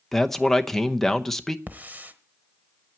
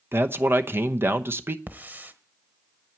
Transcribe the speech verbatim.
That's what I came down to speak